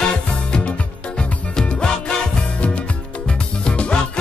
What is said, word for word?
(no speech)